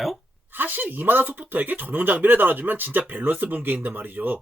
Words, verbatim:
사실 이마다 소프트에게 전용 장비를 달아주면 진짜 밸런스 붕괴인데 말이죠.